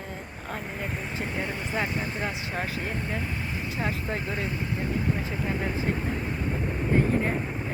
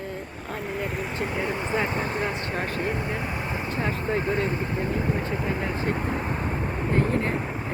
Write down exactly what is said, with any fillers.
Evet, annelerim çekerim zaten biraz çarşı yeniden çarşıda görebildiklerimi ilgimi çekenleri çektim. Ve yine